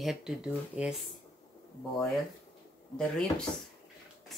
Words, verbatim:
you have to do is boil the ribs.